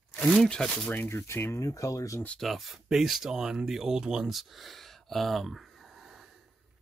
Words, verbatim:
a new type of Ranger team, new colors and stuff, based on the old ones. Um,